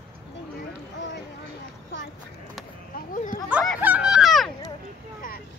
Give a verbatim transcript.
Oh, come on!